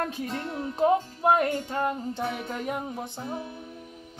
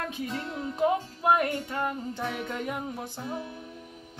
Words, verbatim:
ขี้ดินกบไว้ทางใจก็ยังบ่เศร้า